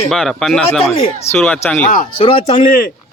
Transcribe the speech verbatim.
बरं, पन्नास ला सुरुवात चांगली, सुरुवात चांगली.